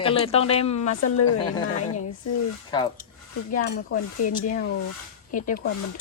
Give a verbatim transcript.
ก็เลยต้องได้มาเฉลยมาอย่างซื่อทุกอย่างมันคอนเทนต์ที่เราเฮ็ดด้วยความบัน